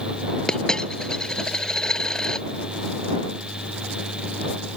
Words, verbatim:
(no speech)